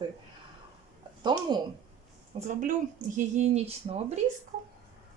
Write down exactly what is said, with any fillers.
Тому зроблю гігієнічну обрізку